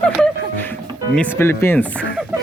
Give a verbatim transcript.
Miss Philippines.